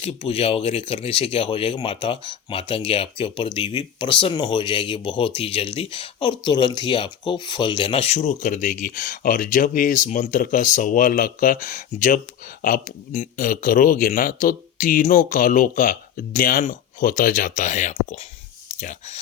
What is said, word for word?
की पूजा वगैरह करने से क्या हो जाएगा, माता मातंगी आपके ऊपर देवी प्रसन्न हो जाएगी बहुत ही जल्दी और तुरंत ही आपको फल देना शुरू कर देगी। और जब ये इस मंत्र का सवा लाख का जब आप करोगे ना तो तीनों कालों का ज्ञान होता जाता है आपको। क्या